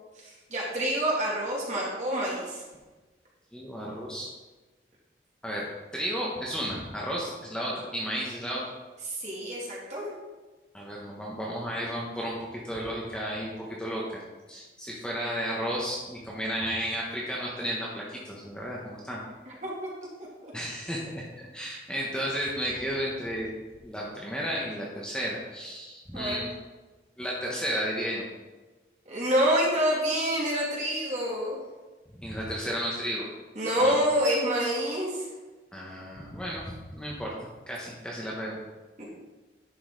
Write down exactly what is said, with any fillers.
Ya, trigo, arroz, o maíz. Trigo, arroz. A ver, trigo es una, arroz es la otra y maíz es la otra. Sí, exacto. A ver, vamos a ir por un poquito de lógica y un poquito loca. Si fuera de arroz y comieran en África no estarían tan flaquitos, ¿verdad? ¿Cómo están? Entonces me quedo entre la primera y la tercera. Mm, la tercera diría yo. No, estaba bien, era trigo. ¿Y la tercera no es trigo? No, no. Es maíz. Ah, bueno, no importa, casi, casi la pego.